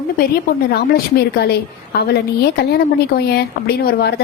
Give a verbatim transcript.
இன்னும் பெரிய பொண்ணு ராமலட்சுமி இருக்காளே, அவளை நீயே கல்யாணம் பண்ணிக்கோயேன் அப்படின்னு ஒரு வார்த்தை